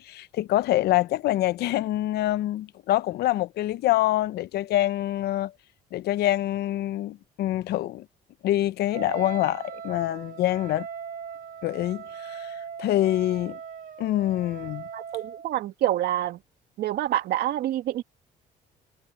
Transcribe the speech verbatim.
Thì có thể là chắc là nhà Trang, um, đó cũng là một cái lý do để cho Trang uh, để cho Giang um, thử đi cái đạo quan lại mà Giang đã gợi ý. Thì um, Tôi nghĩ rằng kiểu là nếu mà bạn đã đi Vịnh